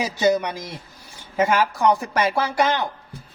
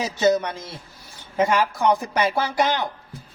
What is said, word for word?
เยอรมนีนะครับขอบสิบแปดกว้างเก้า